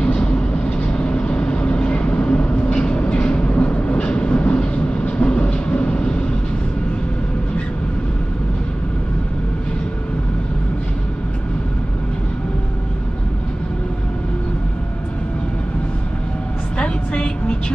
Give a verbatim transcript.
Станция Мичуринская.